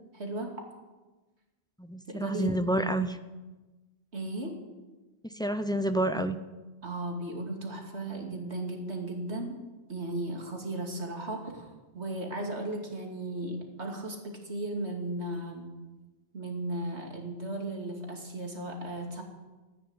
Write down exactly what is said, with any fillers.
حلوة. نفسي اروح ابتدي زنزبار قوي. ايه. نفسي اروح زنزبار قوي. اه بيقولوا تحفة جدا جدا جدا، يعني خطيرة الصراحة. وعايزة اقولك يعني ارخص بكتير من من الدول اللي في اسيا، سواء